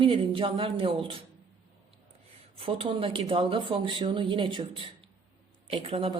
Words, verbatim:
Tahmin edin canlar, ne oldu? Fotondaki dalga fonksiyonu yine çöktü. Ekrana bakın.